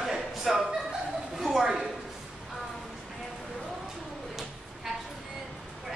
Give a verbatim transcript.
Okay, so who are you?